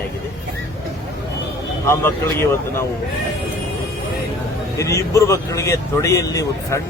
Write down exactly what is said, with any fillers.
ಆ ಮಕ್ಕಳಿಗೆ ಇವತ್ತು ನಾವು ಇನ್ನು ಇಬ್ಬರು ಮಕ್ಕಳಿಗೆ ತೊಡೆಯಲ್ಲಿ ಒಂದು ಸಣ್ಣ